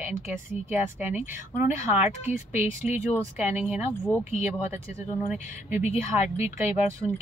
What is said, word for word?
इनके सी क्या स्कैनिंग उन्होंने हार्ट की स्पेशली जो स्कैनिंग है ना वो की है बहुत अच्छे से। तो उन्होंने बेबी की हार्ट बीट कई बार सुन